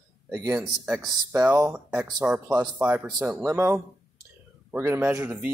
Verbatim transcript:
against Expel X R Plus five percent Limo. We're going to measure the V